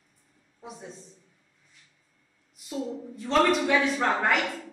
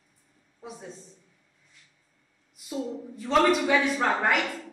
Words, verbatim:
What's this? So, you want me to wear this rag, right?